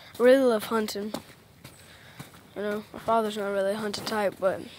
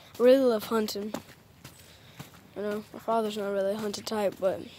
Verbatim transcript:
I really love hunting. You know, my father's not really a hunting type, but